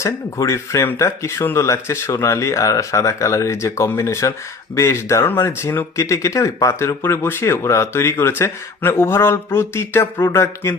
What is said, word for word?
ঘড়ির ফ্রেমটা কি সুন্দর লাগছে, সোনালি আর সাদা কালারের যে কম্বিনেশন বেশ দারুণ। মানে ঝিনুক কেটে কেটে ওই পাতের উপরে বসিয়ে ওরা তৈরি করেছে। মানে ওভারঅল প্রতিটা প্রোডাক্ট কিন্তু